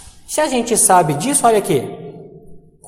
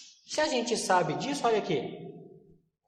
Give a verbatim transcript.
Se a gente sabe disso, olha aqui.